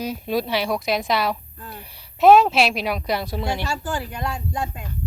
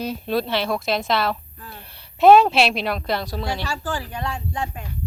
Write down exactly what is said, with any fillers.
รุดให้หกแสนซาวแพงแพงพี่น้องเครื่องซุมื้อนี้ทำก้อนอีกล้านล้านแปด